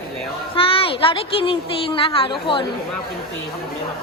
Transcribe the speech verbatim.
แล้วใช่เราได้กินจริงๆนะคะทุกคนผมมากินฟรีครับผม